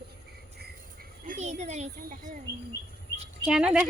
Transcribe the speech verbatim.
কেন দেখা